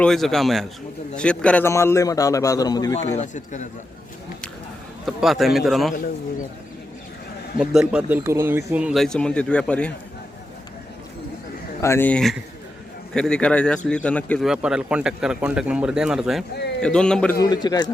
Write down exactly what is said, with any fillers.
व्हायचं काम आहे आज. शेतकऱ्याचा माल लय मोठा आलाय बाजारामध्ये विक्रीला. तर पाहताय मित्रांनो, मद्दल पाद्दल करून विकून जायचं म्हणतात व्यापारी. आणि खरेदी करायची असली तर नक्कीच व्यापाऱ्याला कॉन्टॅक्ट करा. कॉन्टॅक्ट नंबर देणारच आहे. या दोन नंबर जोडीचे काय